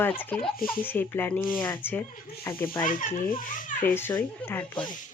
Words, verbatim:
আজকে দেখি সেই প্ল্যানিংয়ে আছে, আগে বাড়ি গিয়ে ফ্রেশ হই তারপরে।